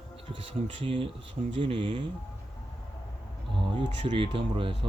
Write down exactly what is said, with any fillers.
이렇게 송진, 송진이 어, 유출이 됨으로 해서